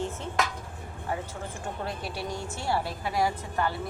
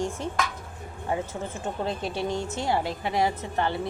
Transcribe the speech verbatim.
দিয়েছি আর ছোট ছোট করে কেটে নিয়েছি। আর এখানে আছে তালমি